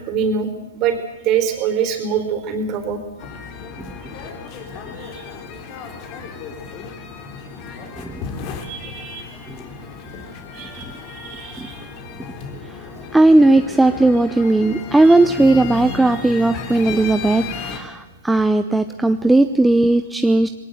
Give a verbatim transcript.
we know, but there's always more to uncover. I know exactly what you mean. I once read a biography of Queen Elizabeth I that completely changed